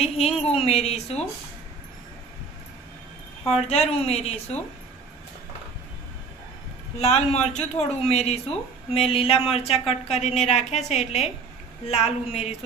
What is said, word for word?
હિંગ ઉમેરીશું, હળદર ઉમેરીશું, લાલ મરચું થોડું ઉમેરીશું. મેં લીલા મરચાં કટ કરીને રાખ્યા છે એટલે લાલ ઉમેરીશું.